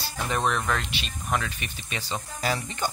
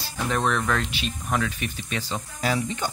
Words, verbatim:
and they were very cheap, one hundred fifty peso, and we got